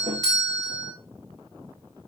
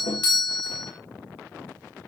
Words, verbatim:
(no speech)